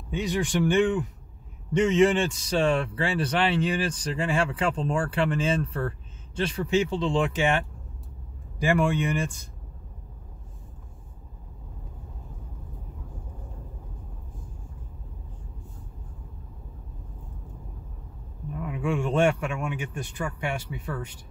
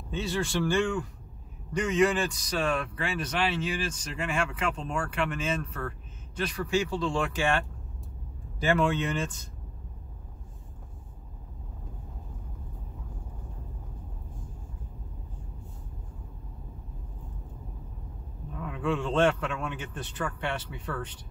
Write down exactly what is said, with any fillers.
These are some new new units, uh, Grand Design units. They're going to have a couple more coming in for just for people to look at. Demo units. I want to go to the left, but I want to get this truck past me first.